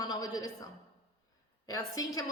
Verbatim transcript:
uma nova direção. É assim que a